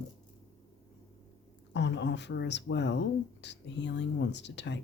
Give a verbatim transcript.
on offer as well. The healing wants to take